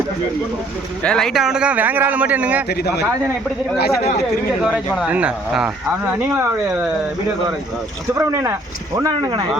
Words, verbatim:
லைட்டா அவனுக்கா வேங்கறால மட்டும் என்னங்க தெரியுதா காஜன எப்படி தெரியுமா என்ன நீங்க வீடியோ கவரேஜ் சுப்ரமணியண்ணா ஒண்ணா என்னங்கண்ணே